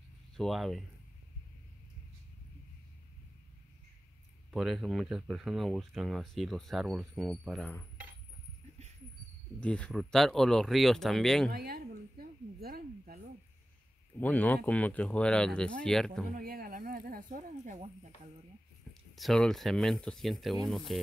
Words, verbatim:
suave. Por eso muchas personas buscan así los árboles como para disfrutar, o los ríos también. No hay árboles, nos dan calor. Bueno, como que fuera el desierto. Cuando uno llega a las nueve de esas horas, no se aguanta el calor ya. Solo el cemento siente uno que